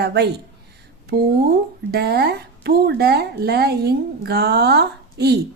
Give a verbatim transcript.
வை பூ ட பூ ட ல இங் கா இ